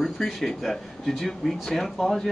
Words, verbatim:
We appreciate that. Did you meet Santa Claus yet?